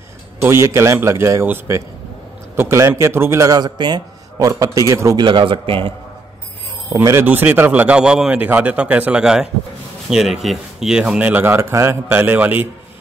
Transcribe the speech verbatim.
तो ये क्लैंप लग जाएगा उस पर। तो क्लैंप के थ्रू भी लगा सकते हैं और पत्ती के थ्रू भी लगा सकते हैं। और मेरे दूसरी तरफ लगा हुआ वो मैं दिखा देता हूँ कैसे लगा है। ये देखिए, ये हमने लगा रखा है, पहले वाली